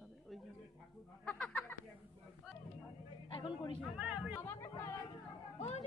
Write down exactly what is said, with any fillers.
ওই জন্য এখন করিস না।